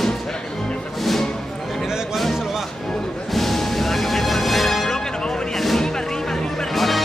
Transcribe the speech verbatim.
Termina de cuadrar, se lo va.